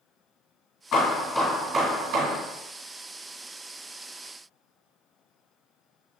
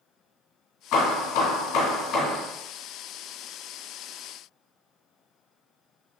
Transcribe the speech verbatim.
(no speech)